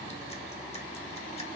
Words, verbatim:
(no speech)